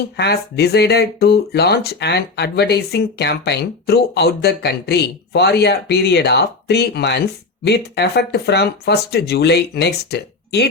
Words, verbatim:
has decided to launch an advertising campaign throughout the country for a period of three months with effect from first July next.